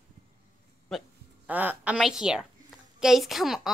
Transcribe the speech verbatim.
Uh, I'm right here. Guys, come on.